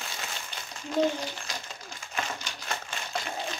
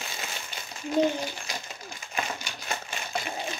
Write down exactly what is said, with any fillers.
Me. Okay.